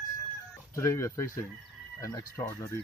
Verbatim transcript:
Today we are facing an extraordinary